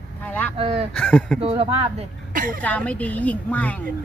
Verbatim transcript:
ถ่ายละเออ ดูสภาพดิพูดจาไม่ดีหยิ่งแม่ง